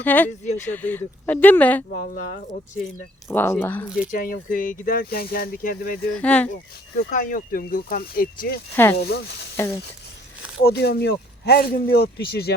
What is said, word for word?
He? Biz yaşadıydık. Değil mi? Vallahi o şeyini. Vallahi. Şey, geçen yıl köye giderken kendi kendime diyorum ki, Gökhan yok diyorum. Gökhan etçi He. oğlum. Evet. O diyorum yok. Her gün bir ot pişireceğim.